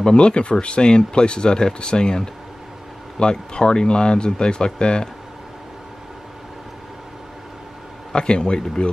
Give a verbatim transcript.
I'm looking for sand places I'd have to sand, like parting lines and things like that. I can't wait to build